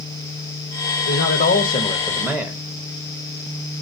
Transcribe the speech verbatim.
is not at all similar to the man.